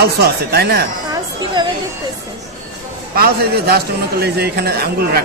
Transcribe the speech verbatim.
Pulse আছে তাই না? পালস কিভাবে দেখতেছেন? পালস এই যে জাস্ট মনে করলে যে এখানে আঙ্গুল